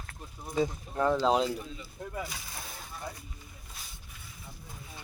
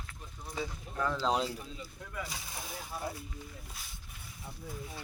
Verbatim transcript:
করতে হবে।